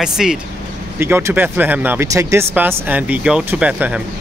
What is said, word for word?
I see it. We go to Bethlehem now. We take this bus and we go to Bethlehem.